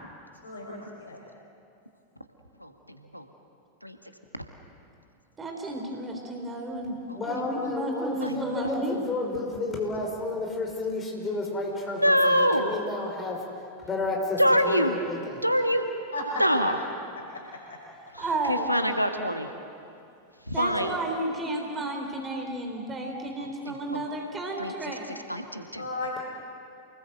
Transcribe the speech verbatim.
That's interesting, though. And well, uh, was the lovely. Good for the U S. One of the first things you should do is write Trump and say, hey, can we now have better access to Canadian bacon? That's why you can't find Canadian bacon. It's from another country.